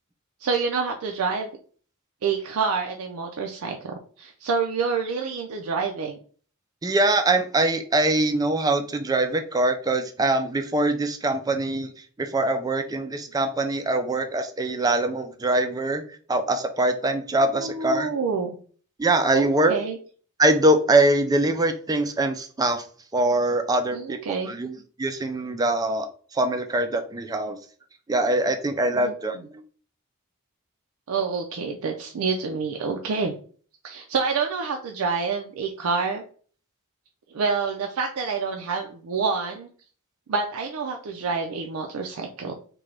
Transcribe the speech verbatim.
So you know how to drive a car and a motorcycle. So you're really into driving. Yeah, I'm, I I know how to drive a car because um before this company, before I work in this company, I work as a Lalamove driver, uh, as a part-time job as a car. Oh, Yeah, I work. okay. I do. I deliver things and stuff for other people Okay. u- using the family car that we have. Yeah, I, I think I love Mm. driving. Oh, okay. That's new to me. Okay. So I don't know how to drive a car. Well, the fact that I don't have one, but I know how to drive a motorcycle.